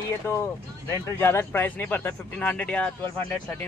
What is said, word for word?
ये तो रेंटल ज़्यादा प्राइस नहीं पड़ता, फिफ्टीन हंड्रेड या ट्वेल्व हंड्रेड थर्टीन